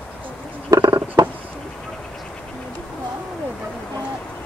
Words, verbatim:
(no speech)